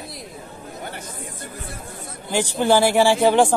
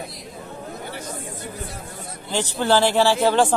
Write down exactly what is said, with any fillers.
Nechi puldan ekan aka bilasan?